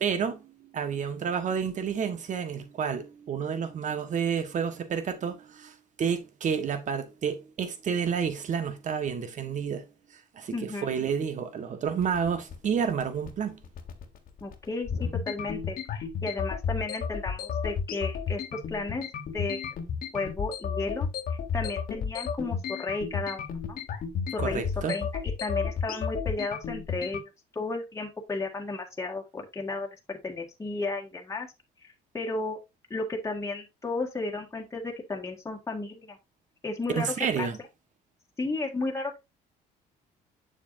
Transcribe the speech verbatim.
Pero había un trabajo de inteligencia en el cual uno de los magos de fuego se percató de que la parte este de la isla no estaba bien defendida. Así que uh-huh. fue y le dijo a los otros magos y armaron un plan. Ok, sí, totalmente. Y además también entendamos de que estos clanes de fuego y hielo también tenían como su rey cada uno, ¿no? Su Correcto. rey, su reina, y también estaban muy peleados entre ellos. Todo el tiempo peleaban demasiado por qué lado les pertenecía y demás. Pero lo que también todos se dieron cuenta es de que también son familia. Es muy ¿En raro serio? que pase. Sí, es muy raro